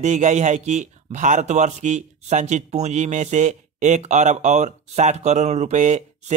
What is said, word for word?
दी गई है कि भारतवर्ष की संचित पूंजी में से एक अरब और साठ करोड़ रुपए से